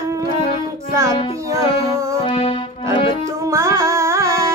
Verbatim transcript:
साथियों अब तुम्हारा